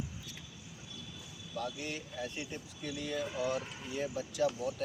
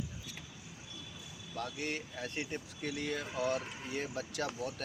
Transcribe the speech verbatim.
बाकी ऐसी टिप्स के लिए और ये बच्चा बहुत